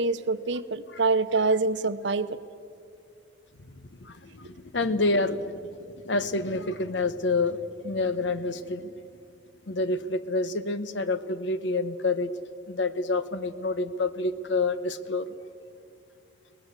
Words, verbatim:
Space for people prioritizing survival. And they are as significant as the uh, grand history. They reflect resilience, adaptability, and courage that is often ignored in public uh, discourse.